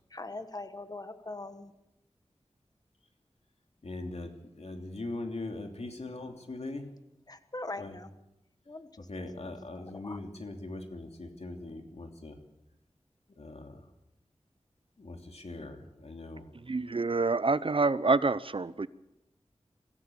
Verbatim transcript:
Hi, Title. Welcome. And uh, uh, did you want to do a piece at all, sweet lady? Not right uh, now. Okay, I, I was going to move to Timothy Whispers and see if Timothy wants to uh, wants to share. I know. Yeah, I got I got something.